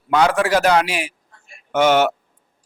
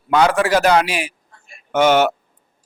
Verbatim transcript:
మారతారు కదా అని